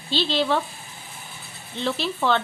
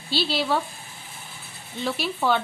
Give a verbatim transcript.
He gave up looking for